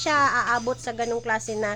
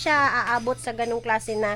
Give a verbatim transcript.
siya aabot sa ganung klase na